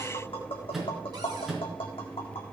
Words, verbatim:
(no speech)